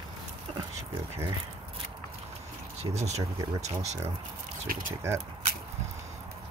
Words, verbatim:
Should be okay. See, this one's starting to get ritz also, so we can take that.